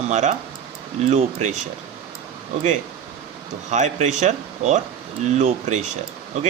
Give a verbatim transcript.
हमारा low pressure. Okay, तो high pressure और लो प्रेशर। ओके,